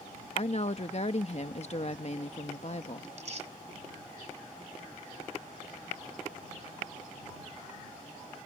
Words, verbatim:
Our knowledge regarding him is derived mainly from the Bible.